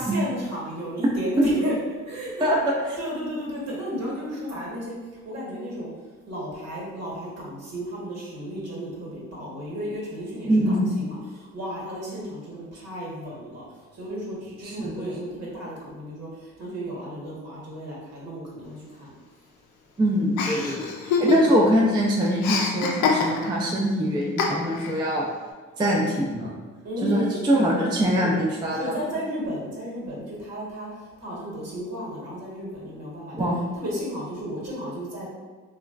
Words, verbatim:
现场有一点点，对对对对对，等到你知道就是说来那些，我感觉那种老牌老牌港星他们的实力真的特别到位，因为因为陈奕迅也是港星嘛，哇，他的现场真的太稳了。所以我就说，之之后如果有那么特别大的场子，比如说张学友啊、刘德华之类来开，那我可能会去看。嗯，但是我看之前陈奕迅说，就是他身体原因，好像说要暂停了，嗯、就是就好像就前两天刷到。在在日本，在日本就他他他好像得新冠了，然后在日本就没有办法。哇！特别幸好就是我正好就是在